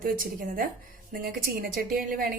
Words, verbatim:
വെച്ചിരിക്കുന്നത്. നിങ്ങൾക്ക് ചീനച്ചട്ടിയിൽ വേണമെങ്കിൽ